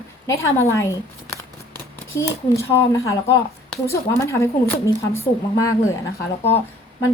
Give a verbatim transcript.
ได้ทำอะไรที่คุณชอบนะคะแล้วก็รู้สึกว่ามันทำให้คุณรู้สึกมีความสุขมากๆเลยนะคะแล้วก็